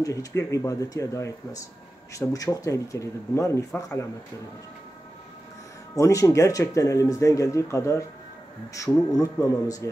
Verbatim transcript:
hiçbir ibadeti eda etmez. İşte bu çok tehlikelidir. Bunlar nifak alametleridir. Onun için gerçekten elimizden geldiği kadar şunu unutmamamız gerekiyor.